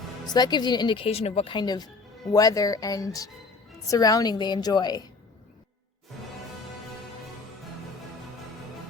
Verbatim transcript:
So that gives you an indication of what kind of weather and surrounding they enjoy.